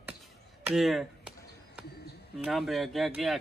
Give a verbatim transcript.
ये ना क्या क्या